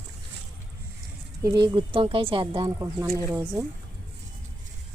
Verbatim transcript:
ఇవి గుత్తొంకాయ చేద్దాం అనుకుంటున్నాను ఈరోజు.